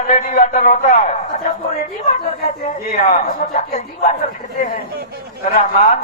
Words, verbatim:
Ready water होता है। अच्छा, वो रेडी वाटर कहते हैं? जी हाँ। कैंडी वाटर कहते हैं। रहमान